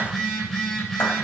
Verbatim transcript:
(no speech)